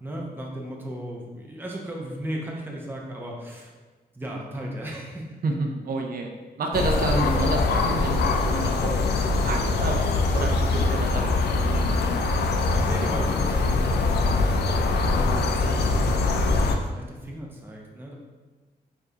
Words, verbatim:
Ne, nach dem Motto also, g ne, kann ich gar nicht sagen, aber ja, halt, ja. Oh je. Macht er das dann besonders oft mit den mit den Autos im Kontakt oder oder wie geht der da damit um? Ne, weil er halt mit dem Finger zeigt, ne?